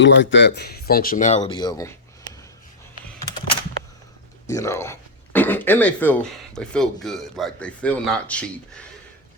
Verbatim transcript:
we like that functionality of them, you know. And they feel they feel good. Like, they feel not cheap.